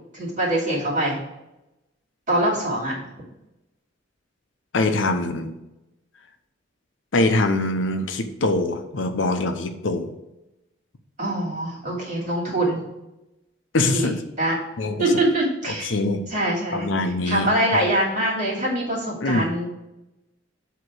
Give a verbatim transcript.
ถึงจะปฏิเสธเขาไปตอนรอบสองอ่ะไปทำไปทำคริปโตเบอร์บอลเกี่ยวกับคริปโตอ๋อโอเคลงทุนนะโอเคใช่ใช่ประมาณนี้ทำอะไรหลายอย่างมากเลยถ้ามีประสบอืกามรณ์